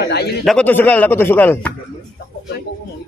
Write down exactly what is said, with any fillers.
Dako to sugal, dako to sugal.